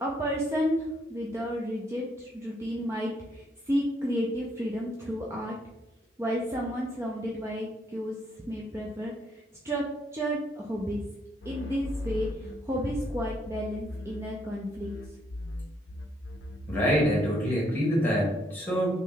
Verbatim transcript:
A person with a rigid routine might seek creative freedom through art, while someone surrounded by cues may prefer structured hobbies. In this way, hobbies quite balance inner conflicts. Right, I totally agree with that. So